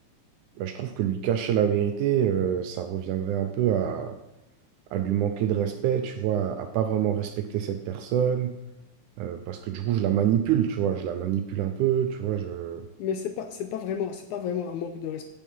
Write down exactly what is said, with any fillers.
Bah, je trouve que lui cacher la vérité, heu, ça reviendrait un peu à à lui manquer de respect, tu vois? À pas vraiment respecter cette personne, heu, parce que du coup, je la manipule, tu vois? Je la manipule un peu, tu vois? Je Mais c'est pas c'est pas vraiment c'est pas vraiment un manque de respect.